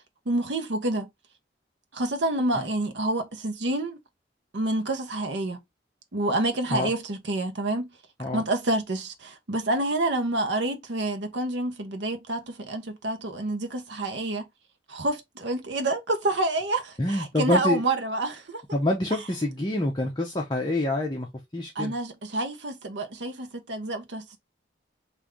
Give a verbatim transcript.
ومخيف وكده، خاصةً لمّا يعني هو سجّين من قصص حقيقية، وأماكن حقيقية آه. في تركيا تمام، ما آه. اتأثّرتش، بس أنا هنا لمّا قريت في The Conjuring في البداية بتاعته في الintro بتاعته إن دي قصة حقيقية، خُفت قُلت إيه ده قصة حقيقية! طب ما كأنها أنتِ أول مرّة بقى. طب ما أنتِ شُفتِ سجّين وكان قصة حقيقية عادي ما خُفتيش كده. أنا ش شايفة الس ب شايفة الست أجزاء بتوع س